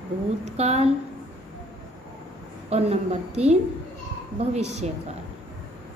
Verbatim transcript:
भूतकाल और नंबर तीन भविष्यकाल।